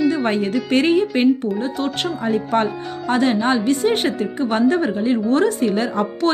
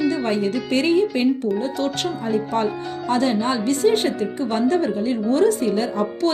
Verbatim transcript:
ஐந்து வயது பெரிய பெண் போல தோற்றம் அளிப்பாள். அதனால் விசேஷத்திற்கு வந்தவர்களில் ஒரு சிலர் அப்போது